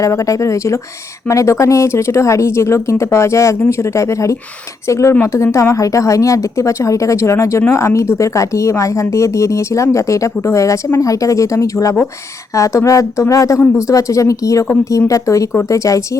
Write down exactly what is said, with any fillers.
বাঁকা টাইপের হয়েছিল, মানে দোকানে ছোটো ছোটো হাঁড়ি যেগুলো কিনতে পাওয়া যায় একদমই ছোটো টাইপের হাঁড়ি, সেগুলোর মতো কিন্তু আমার হাঁড়িটা হয়নি। আর দেখতে পাচ্ছ হাঁড়িটাকে ঝোলানোর জন্য আমি ধূপের কাঠি মাঝখান দিয়ে দিয়ে নিয়েছিলাম, যাতে এটা ফুটো হয়ে গেছে। মানে হাঁড়িটাকে যেহেতু আমি ঝোলাবো, তোমরা তোমরা তখন বুঝতে পারছো যে আমি কী রকম থিমটা তৈরি করতে চাইছি।